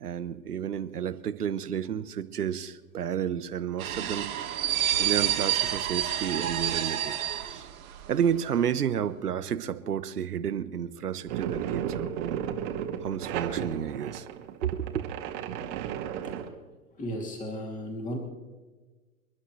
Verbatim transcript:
And even in electrical installation, switches, panels, and most of them rely on plastic for safety and durability. I think it's amazing how plastic supports the hidden infrastructure that keeps our homes functioning, I guess. Yes, uh, and one